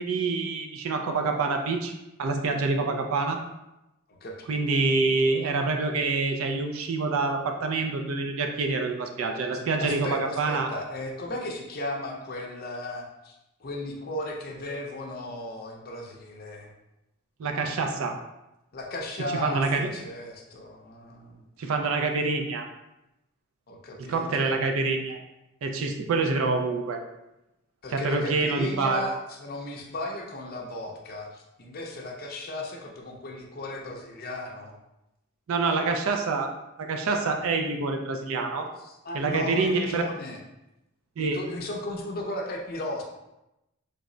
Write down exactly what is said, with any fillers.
Lì vicino a Copacabana Beach, alla spiaggia di Copacabana. Ho capito. Quindi era proprio che cioè, io uscivo dall'appartamento, due minuti a piedi ero sulla spiaggia. E la spiaggia di Aspetta, Copacabana, aspetta, eh, com'è che si chiama quel, quel liquore che bevono in Brasile? la casciassa, La che ci fanno la, casciazza, ca- certo. Ah, ci fanno la caipirinha. ho Il cocktail è la capito. caipirinha. E ci- quello si trova ovunque. Cioè, Perché la proprio pieno di bar. caipirinha, se non mi sbaglio, è con la vodka, invece la casciazza è proprio con quel liquore brasiliano. No, no, la casciassa, la casciassa è il liquore brasiliano e Ah la no, hai caipirinha in Bra- ragione. Mi, sì. mi sono confuso con la caipirosca.